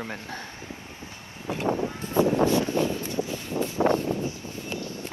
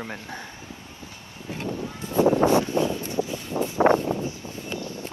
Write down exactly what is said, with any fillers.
German.